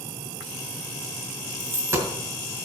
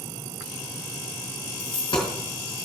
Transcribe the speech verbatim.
(no speech)